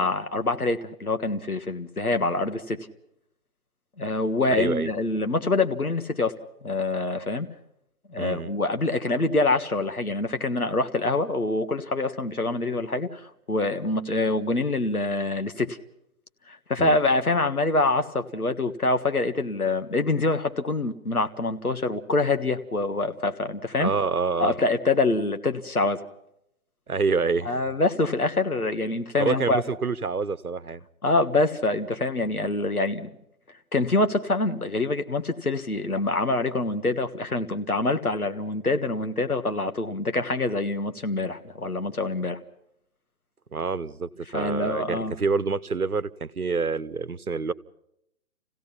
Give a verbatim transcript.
أربعة تلاتة اللي هو كان في في الذهاب على أرض السيتي. آه ايوه ايوه والماتش بدأ بجولين للسيتي أصلا، آه فاهم. آه امم وقبل كان قبل الدقيقة العشرة ولا حاجة، يعني أنا فاكر إن أنا رحت القهوة وكل أصحابي أصلا بيشجعوا مدريد ولا حاجة، وماتش- آه، وجولين لل- للسيتي. امم ففا- فاهم عمال بقى اعصب في الواد وبتاع، وفجأة لقيت ال- لقيت بنزيما يحط جون من على ال تمنتاشر والكرة هادية و... و... ف... ف... انت فاهم. اه اه اه اه ابت- ابتدى ال... ابتدت الشعوذة. ايوه ايوه آه بس وفي الاخر يعني انت فاهم هو يعني كان هو الموسم كله شعوذه بصراحه يعني. اه بس فانت فاهم يعني ال... يعني كان في ماتشات فعلا غريبه جدا. ماتش تشيلسي لما عملوا عليكم رومونتادا، وفي الاخر انتوا انت عملتوا على الرومونتادا رومونتادا وطلعتوهم، ده كان حاجه زي ماتش امبارح ده ولا ماتش اول امبارح. اه بالظبط. فلو فكان كان اه في برضه ماتش الليفر، كان في الموسم اللي